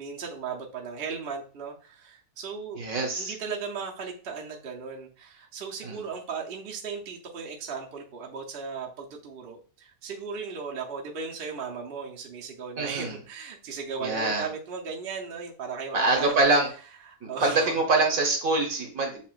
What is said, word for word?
minsan umabot pa ng Helmand 'no. So, hindi Yes. talaga makakaligtaan na gano'n. So, siguro Mm. ang pa imbes na yung tito ko yung example ko about sa pagtuturo, siguro yung lola ko, 'di ba yung sa'yo mama mo yung sumisigaw na yung Mhm. sisigawan mo, 'Yan. "Gamit mo ganyan 'no, yung para kayong Maaga pa anak." lang, m pagdating Oo. mo pa lang sa school si mag